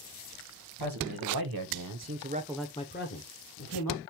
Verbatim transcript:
Presently, the white-haired man seemed to recollect my presence and came up